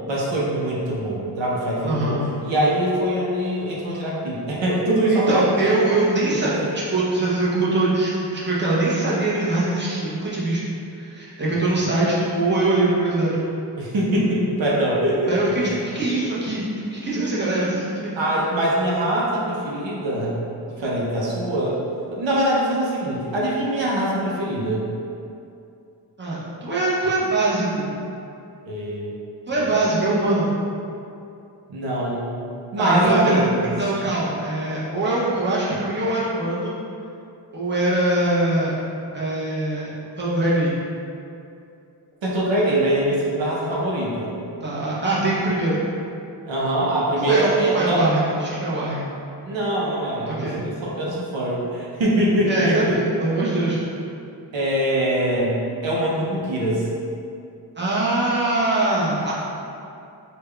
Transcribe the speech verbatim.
Mas foi muito bom, Dragon Fighter Alpha. Aham. E aí foi onde entrou o Dragaping. Tudo isso só por Então, causa eu, eu nem sabia. Tipo, você você me comentou de desconectar, eu nem sabia que essa raça existia, eu nunca tinha visto. É que eu tô no site do Poe e eu olhei por curiosidade. Perdão. Aí eu fiquei tipo, o que, que é isso aqui? O que, que é isso essa galera? A, mas minha raça preferida, diferente da sua. Na verdade, vou fazer o seguinte: adivinha minha raça preferida? Ah, tu é, tu é básico. É, Tu é básico, é humano. não. Ah, Mais ou então, pera, então menos. calma. É, ou é, um- eu acho que pra mim ou era humano, ou era. É. Thunderdine. Acertou Dragon, né? É minha segunda raça favorita. Tá. Ah, tem a primeira. Aham, a Ou primeira é, ou é. é Não, Warren. Acho que não é Warren. não, não é. Eu Ok. sou, eu sou, eu sou furry. É, ainda bem, pelo amor de Deus. É, é o Mano do Kiras. Ah!